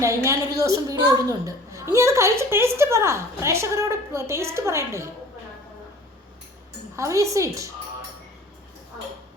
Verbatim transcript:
ഞാനൊരു ദിവസം വീഡിയോ ഇടുന്നുണ്ട്. ഇനി അത് കഴിച്ച് ടേസ്റ്റ് പറ, പ്രേക്ഷകരോട് ടേസ്റ്റ് പറയണ്ടേ. How is it?